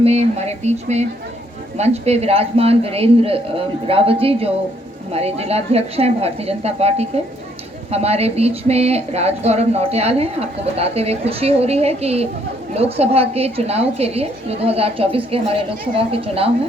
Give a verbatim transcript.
में हमारे बीच में मंच पे विराजमान वीरेंद्र रावत जी जो हमारे जिलाध्यक्ष हैं भारतीय जनता पार्टी के, हमारे बीच में राजगौरव नौटियाल हैं। आपको बताते हुए खुशी हो रही है कि लोकसभा के चुनाव के लिए जो दो हज़ार चौबीस के हमारे लोकसभा के चुनाव हैं